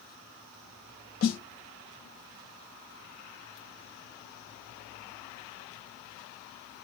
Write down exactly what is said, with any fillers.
(no speech)